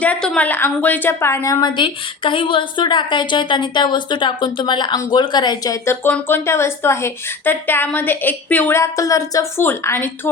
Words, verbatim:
त्या तुम्हाला आंघोळीच्या पाण्यामध्ये काही वस्तू टाकायच्या आहेत आणि त्या वस्तू टाकून तुम्हाला आंघोळ करायच्या आहेत. तर कोणकोणत्या वस्तू आहे तर त्यामध्ये एक पिवळ्या कलरचं फूल आणि